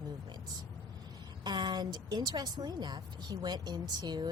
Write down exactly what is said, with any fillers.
movement. And interestingly enough, he went into